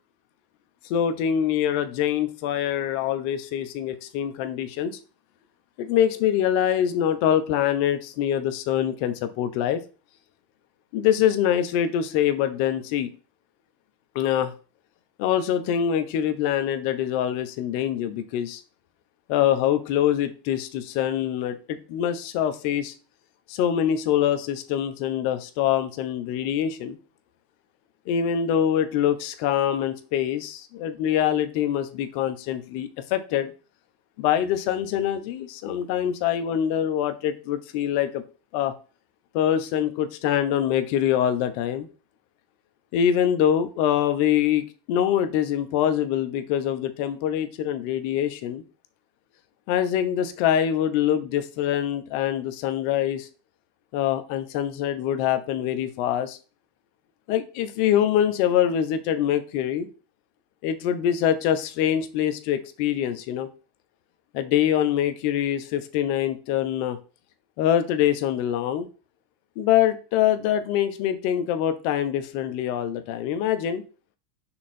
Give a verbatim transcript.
Floating near a giant fire, always facing extreme conditions. It makes me realize not all planets near the sun can support life. This is nice way to say, but then see, uh, I also think Mercury planet that is always in danger because uh, how close it is to sun. It it must uh, face so many solar systems and uh, storms and radiation. Even though it looks calm and space, in reality must be constantly affected by the sun's energy. Sometimes I wonder what it would feel like a, a person could stand on Mercury all the time. Even though uh, we know it is impossible because of the temperature and radiation, I think the sky would look different and the sunrise uh, and sunset would happen very fast. Like if we humans ever visited Mercury, it would be such a strange place to experience, you know. A day on Mercury is fifty-ninth on uh, Earth days on the long. But uh, that makes me think about time differently all the time. Imagine